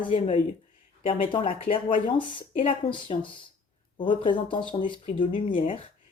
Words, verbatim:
troisième œil, permettant la clairvoyance et la conscience, représentant son esprit de lumière